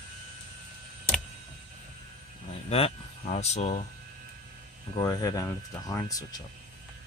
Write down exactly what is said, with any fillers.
like that. Also go ahead and lift the horn switch up.